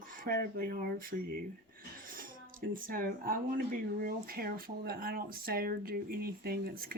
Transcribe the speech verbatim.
incredibly hard for you. And so I want to be real careful that I don't say or do anything that's going